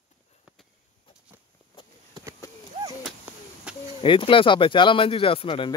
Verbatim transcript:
Eighth class అబ్బాయి చాలా మంచిగా చేస్తున్నాడండి.